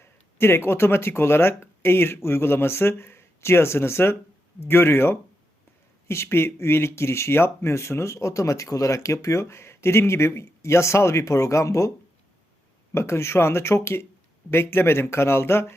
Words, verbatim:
direkt otomatik olarak Air uygulaması cihazınızı görüyor. Hiçbir üyelik girişi yapmıyorsunuz. Otomatik olarak yapıyor. Dediğim gibi yasal bir program bu. Bakın şu anda çok beklemedim kanalda.